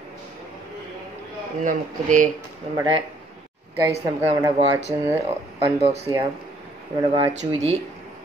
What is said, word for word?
ഇനി നമുക്കിതേ നമ്മുടെ ഗൈസ് നമുക്ക് നമ്മുടെ വാച്ച് ഒന്ന് അൺബോക്സ് ചെയ്യാം. നമ്മുടെ വാച്ച് ഊരി